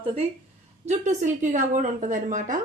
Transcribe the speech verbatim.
జుట్టు సిల్కీగా కూడా ఉంటుంది అనమాట.